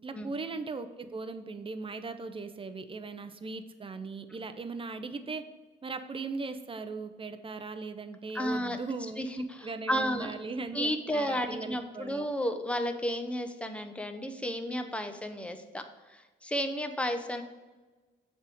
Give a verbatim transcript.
ఇట్లా హ్మ్. పూరీలంటే ఓకే. గోధుమ పిండి, మైదాతో చేసేవి ఏవైనా స్వీట్స్ గానీ, ఇలా ఏమన్నా అడిగితే మరప్పుడు ఏం జేస్తారు? పెడతారా? లేదంటే ఆహ్, వద్దు స్వీ స్ట్రిక్ట్‌గానే ఆ! ఉండాలి అని స్వీట్ చెప్తారా పిల్లలకి అడిగినప్పుడు కూడా? వాళ్ళకేం జేస్తానంటే అండి సేమియా పాయసం జేస్తా. సేమియా పాయసం